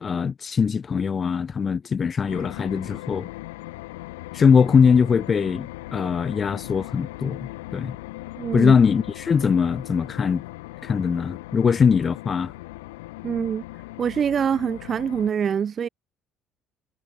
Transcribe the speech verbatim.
呃，亲戚朋友啊，他们基本上有了孩子之后，生活空间就会被呃压缩很多。对，不知道嗯你你是怎么怎么看看的呢？如果是你的话，嗯，我是一个很传统的人，所以。